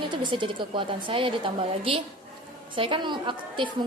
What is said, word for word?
Itu bisa jadi kekuatan saya, ditambah lagi saya kan aktif